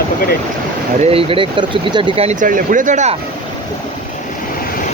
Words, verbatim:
अरे इकडे एक तर चुकीच्या ठिकाणी चढले, पुढे चढा.